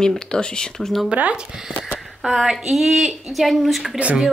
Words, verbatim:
Мебель тоже еще нужно убрать. А, и я немножко приводила...